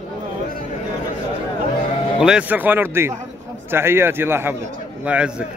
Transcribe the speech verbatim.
الله ييسر خوان نور الدين، تحياتي، الله يحفظك، الله يعزك.